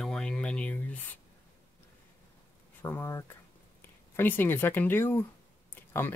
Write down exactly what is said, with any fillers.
annoying menus for Mark. If anything is I can do, um,